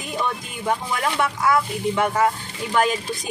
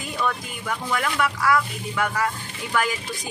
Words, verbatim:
O diba, kung walang backup, eh, diba ka, ibayad ko si